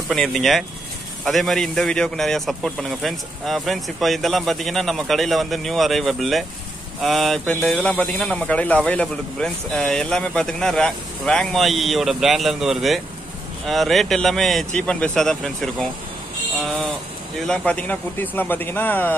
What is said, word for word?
பண்ணியிருந்தீங்க. அதே மாதிரி இந்த வீடியோவுக்கு நிறைய சப்போர்ட் பண்ணுங்க ஃப்ரெண்ட்ஸ். ஃப்ரெண்ட்ஸ் இப்போ இதெல்லாம் பார்த்தீங்கன்னா நம்ம கடையில் வந்து நியூ அரைவபிள். இப்போ இந்த இதெல்லாம் பார்த்தீங்கன்னா நம்ம கடையில் அவைலபிள் இருக்குது ஃப்ரெண்ட்ஸ். எல்லாமே பார்த்தீங்கன்னா ரேங்மாயியோட பிராண்ட்லேருந்து வருது. ரேட் எல்லாமே சீப் அண்ட் பெஸ்ட்டாக தான் ஃப்ரெண்ட்ஸ் இருக்கும். இதெல்லாம் பார்த்தீங்கன்னா குர்த்திஸ்லாம் பார்த்தீங்கன்னா